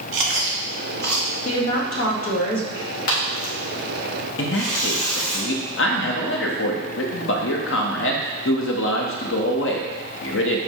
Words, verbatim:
He did not talk to us. In that case, I have a letter for you, written by your comrade, who was obliged to go away. Here it is.